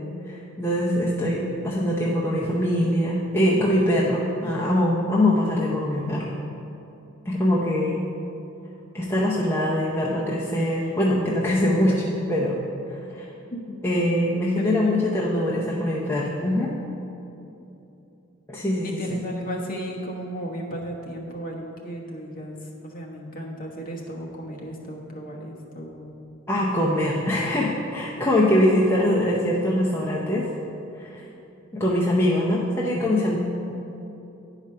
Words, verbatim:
Entonces estoy pasando tiempo con mi familia, eh, con mi perro. Ah, amo, amo pasar tiempo con mi perro. Es como que estar a su lado y verlo crecer, bueno, aunque no crece mucho, pero eh, me genera mucha ternura estar con mi perro. Ujú. Sí, sí, ¿Y sí, tienes sí. algo así como hobby, pasatiempo o algo que tú digas, o sea, me encanta hacer esto o comer esto o probar esto? Ah, comer. Como que visitar eh, ciertos restaurantes con mis amigos, ¿no? Salir con mis amigos.